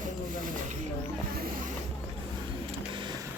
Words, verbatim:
(no speech)